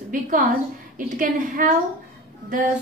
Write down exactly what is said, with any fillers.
because it can have the